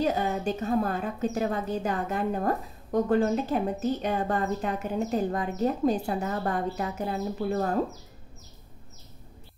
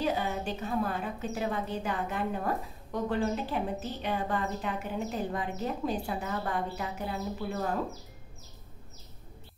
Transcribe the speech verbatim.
දෙකමාරක් විතර වගේ දාගන්නවා. ඕගොල්ලොන්ට කැමති භාවිතා කරන තෙල් වර්ගයක් මේ සඳහා භාවිතා කරන්න පුළුවන්.